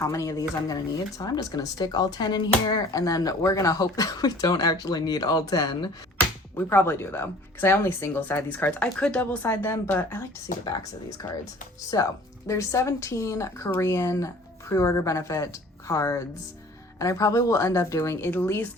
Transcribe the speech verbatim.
how many of these I'm gonna need. So I'm just gonna stick all ten in here, and then we're gonna hope that we don't actually need all ten. We probably do though, because I only single side these cards. I could double side them, but I like to see the backs of these cards. So there's seventeen Korean pre-order benefit cards, and I probably will end up doing at least